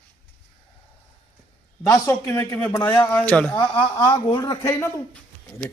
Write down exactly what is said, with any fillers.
ਦੱਸੋ ਕਿਵੇਂ ਕਿਵੇਂ ਬਣਾਇਆ ਆ ਆ ਆ ਗੋਲ ਰੱਖਿਆ ਹੀ ਨਾ ਤੂੰ